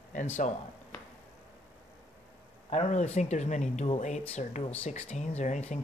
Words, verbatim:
and so on. I don't really think there's many dual eights or dual sixteens or anything